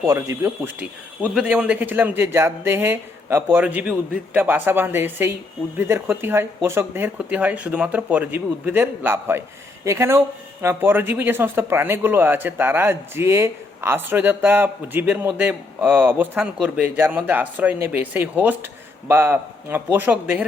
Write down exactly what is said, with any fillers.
পরজীবীয় পুষ্টি। উদ্ভিদে যেমন দেখেছিলাম যে যার দেহে পরজীবী উদ্ভিদটা বাসা বাঁধে সেই উদ্ভিদের ক্ষতি হয়, পোষক দেহের ক্ষতি হয়, শুধুমাত্র পরজীবী উদ্ভিদের লাভ হয়। এখানেও পরজীবী যে সমস্ত প্রাণীগুলো আছে তারা যে আশ্রয়দাতা জীবের মধ্যে অবস্থান করবে, যার মধ্যে আশ্রয় নেবে, সেই হোস্ট বা পোষক দেহের